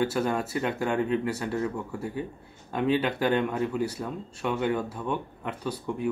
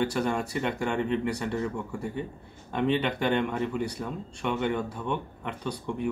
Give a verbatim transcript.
শুভেচ্ছা জানাচ্ছি ডাক্তার আরিফ ইবনে সেন্টারের পক্ষ থেকে। আমি ডাক্তার এম আরিফুল ইসলাম, সহকারী অধ্যাপক আর্থ্রোস্কোপি